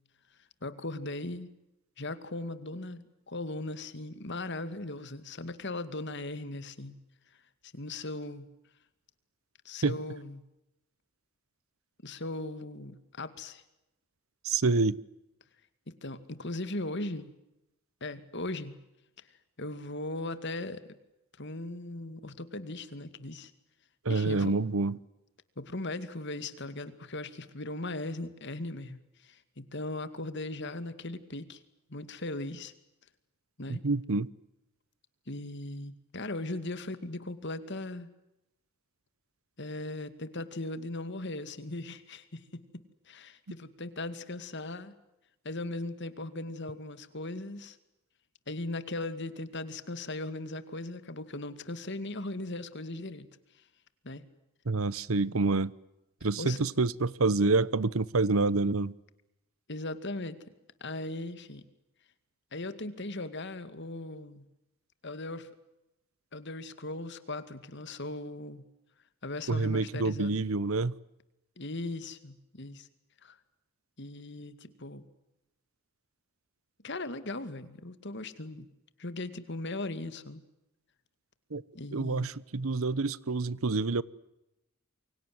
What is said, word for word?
Eu acordei já com uma dor na coluna, assim, maravilhosa. Sabe aquela dor na hérnia, assim, assim, no seu, seu, no seu ápice. Sei. Então, inclusive hoje, é, hoje, eu vou até para um ortopedista, né, que disse. É, Enfim, eu é uma vou, boa. vou pro médico ver isso, tá ligado? Porque eu acho que virou uma hérnia, hérnia mesmo. Então, eu acordei já naquele pique, muito feliz, né? Uhum. E, cara, hoje o dia foi de completa é, tentativa de não morrer, assim, de, tipo, tentar descansar, mas ao mesmo tempo organizar algumas coisas. Aí naquela de tentar descansar e organizar coisas, acabou que eu não descansei nem organizei as coisas direito, né? Ah, sei como é. Ou Trocentas se- coisas pra fazer, acaba que não faz nada, né? Exatamente. Aí, enfim. Aí eu tentei jogar o Elder, Elder Scrolls quatro, que lançou a O versão remake do remasterizada. Oblivion, né? Isso, isso. E, tipo, cara, é legal, velho. Eu tô gostando. Joguei, tipo, meia horinha só. Eu E, acho que dos Elder Scrolls, inclusive, ele é